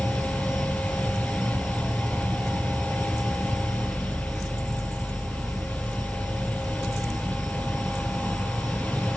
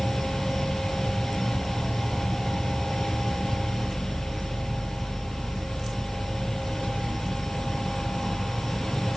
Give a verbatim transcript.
(no speech)